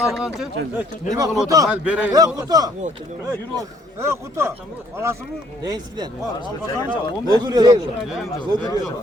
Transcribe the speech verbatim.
Nima qilib o'tiribsan? Beray. Ey quti. Ey quti. Olasizmi? Neysidan? Bo'g'ir yo'q. Bo'g'ir yo'q.